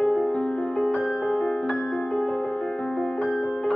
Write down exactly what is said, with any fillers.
(no speech)